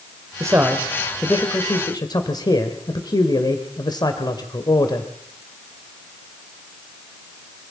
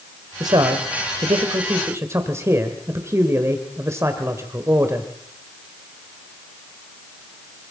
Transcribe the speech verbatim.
Besides, the difficulties which atop us here are peculiarly of a psychological order.